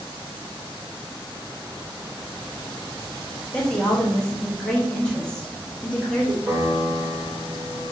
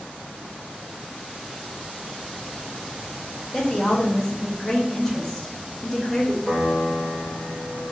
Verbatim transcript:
Bessie Alden listened with great interest and declared